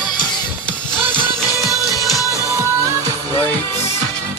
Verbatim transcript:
Right.